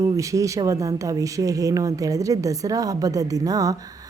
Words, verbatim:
ವಿಶೇಷವಾದಂಥ ವಿಷಯ ಏನು ಅಂತ ಹೇಳಿದ್ರೆ, ದಸರಾ ಹಬ್ಬದ ದಿನ